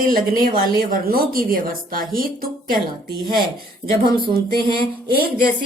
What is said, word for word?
लगने वाले वर्णों की व्यवस्था ही तुक कहलाती है। जब हम सुनते हैं एक जैसी